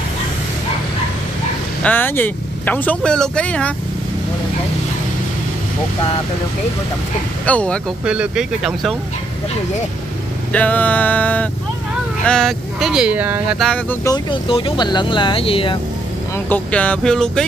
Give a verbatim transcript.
À, cái gì? Trọng súng phiêu lưu ký hả? Cuộc uh, phiêu lưu ký của trọng súng. Ồ, cuộc phiêu lưu ký của trọng súng. Giống như vậy. Cho, à, cái gì người ta cô chú cô chú bình luận là cái gì? Cuộc uh, phiêu lưu ký